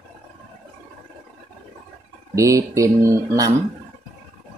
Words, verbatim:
Đi pin năm